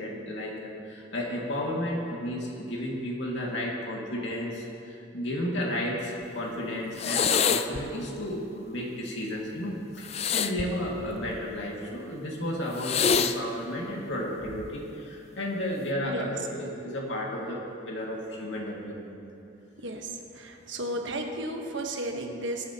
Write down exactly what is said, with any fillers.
like uh, empowerment means giving people the right confidence, giving the rights, confidence, and opportunities to make decisions, you know, and live a, a better life. So this was about the empowerment and productivity, and uh, there are uh, Yes. is a part of the pillar of human development. Yes. So thank you for sharing this